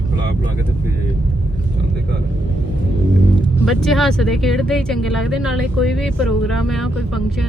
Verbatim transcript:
ਬੁਲਾ ਬੁਲਾ ਕੇ ਤੇ ਫੇਰ ਜਾਂਦੇ ਘਰ। ਬੱਚੇ ਹੱਸਦੇ ਖੇਡਦੇ ਹੀ ਚੰਗੇ ਲੱਗਦੇ, ਨਾਲੇ ਕੋਈ ਵੀ ਪ੍ਰੋਗਰਾਮ ਹੈ ਕੋਈ ਫੰਕਸ਼ਨ